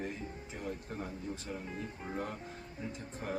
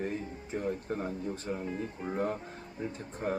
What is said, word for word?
육개가 있던 안지옥 사람이 곤란을 택한